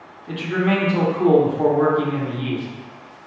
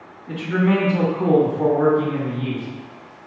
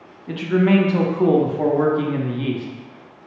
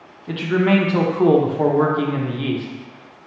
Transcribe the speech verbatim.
It should remain till cool before working in the yeast.